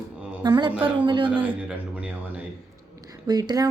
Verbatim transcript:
നമ്മളെപ്പോ റൂമിൽ വന്ന് രണ്ടു മണിയാവാനായി വീട്ടിലാണ്.